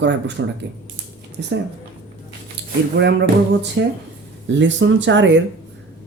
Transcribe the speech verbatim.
করা হয় প্রশ্নটাকে, ঠিক আছে। এরপরে আমরা করবো হচ্ছে লেসন চারের